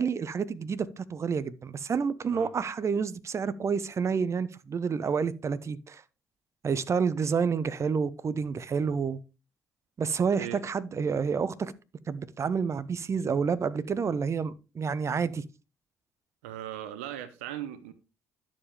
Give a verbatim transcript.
الحاجات الجديدة بتاعته غالية جدا، بس احنا ممكن نوقع حاجة يوزد بسعر كويس حنين، يعني في حدود الأوائل التلاتين. هيشتغل ديزايننج حلو، كودينج حلو. بس هو يحتاج اوكي. حد. هي, هي أختك كانت بتتعامل مع بي سيز أو لاب قبل كده، ولا هي يعني عادي؟ آه لا، هي بتتعامل